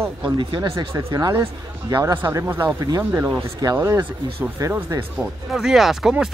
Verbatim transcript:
condiciones excepcionales y ahora sabremos la opinión de los esquiadores y surferos de Espot. Buenos días, ¿cómo estás?